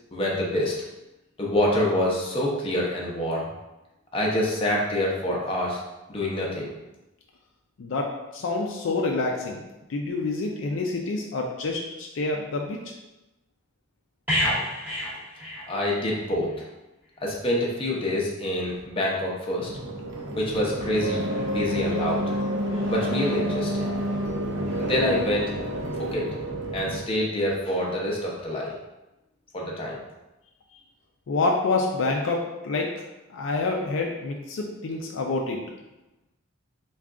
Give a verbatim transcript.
were the best. The water was so clear and warm. I just sat there for hours doing nothing. That sounds so relaxing. Did you visit any cities or just stay at the beach? I did both. I spent a few days in Bangkok first, which was crazy, busy and loud, but really interesting. Then I went Phuket and stayed there for the rest of the life, for the time. What was Bangkok like? I have heard mixed things about it.